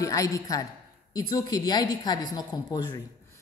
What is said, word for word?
the I D card. It's okay, the I D card is not compulsory.